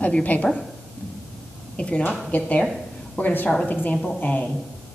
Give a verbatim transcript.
of your paper. If you're not, get there. We're going to start with example A.